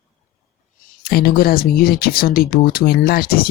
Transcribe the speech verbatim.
I inaugurated has been using Chief Sunday Igboho to enlarge this